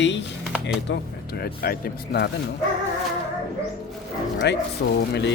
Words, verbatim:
Ito, ito items natin, no? Alright, so mili